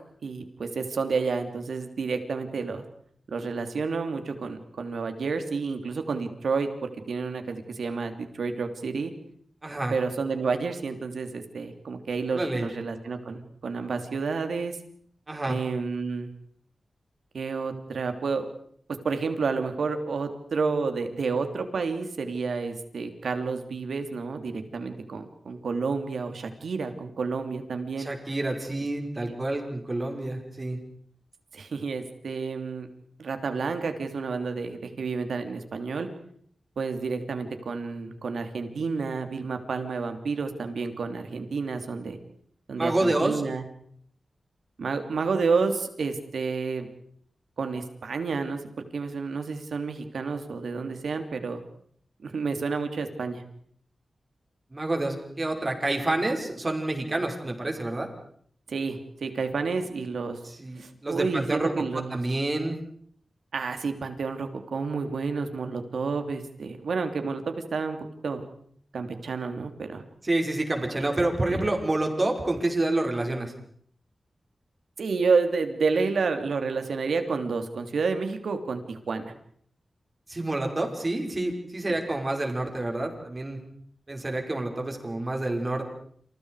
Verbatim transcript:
y, pues, es son de allá, entonces directamente los los relaciono mucho con con Nueva Jersey, incluso con Detroit, porque tienen una canción que se llama Detroit Rock City, pero Ajá. son de Nueva Jersey, entonces, este, como que ahí los los Órale. relaciono con con ambas ciudades. Ajá. Em, ¿qué otra? Puedo pues, por ejemplo, a lo mejor otro de de otro país sería, este, Carlos Vives, ¿no? Directamente con con Colombia, o Shakira con Colombia también. Shakira, sí, tal cual, con Colombia, sí. Sí, este, mm, Rata Blanca, que es una banda de de heavy metal en español, pues, directamente con con Argentina, Vilma Palma de Vampiros, también con Argentina, son de son de ¿Mago de Oz? Argentina. Ma Mago de Oz, este, con España, no sé por qué me suena, no sé si son mexicanos o de dónde sean, pero me suena mucho a España. Mago de Oz, ¿qué otra? Caifanes, son mexicanos, me parece, ¿verdad? Sí, sí, Caifanes y los Sí, los de uy, Panteón siento que Rococó los también. ah, sí, Panteón Rococó, muy buenos, Molotov, este, bueno, aunque Molotov estaba un poquito campechano, ¿no? Pero Sí, sí, sí, campechano, pero, por ejemplo, Molotov, ¿con qué ciudad lo relacionas? Sí, yo de de ley la lo relacionaría con dos, con Ciudad de México o con Tijuana. Sí, Molotov, sí, sí, sí sería como más del norte, ¿verdad? También pensaría que Molotov es como más del norte.